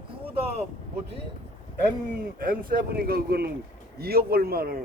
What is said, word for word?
그거다 뭐지? M, 엠 세븐인가 그거는 이억 얼마를